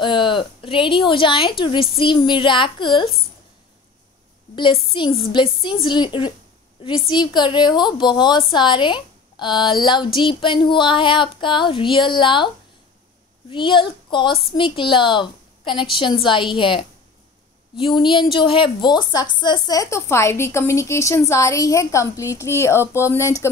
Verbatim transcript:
Ready हो जाएं to receive miracles, blessings blessings receive कर रहे हो, बहुत सारे लव uh, डीपन हुआ है आपका, real love, real cosmic love connections आई है, यूनियन जो है वो सक्सेस है। तो फाइव डी कम्युनिकेशंस आ रही है, कंप्लीटली परमानेंट